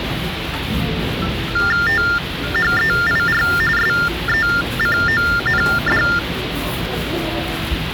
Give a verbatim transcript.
(no speech)